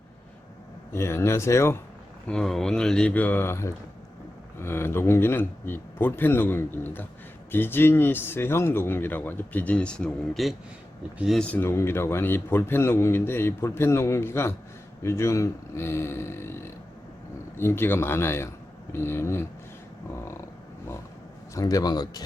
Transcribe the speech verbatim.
예, 안녕하세요. 어, 오늘 리뷰할 어, 녹음기는 이 볼펜 녹음기입니다. 비즈니스형 녹음기라고 하죠. 비즈니스 녹음기. 이 비즈니스 녹음기라고 하는 이 볼펜 녹음기인데, 이 볼펜 녹음기가 요즘 에, 인기가 많아요. 왜냐면 어, 뭐 상대방과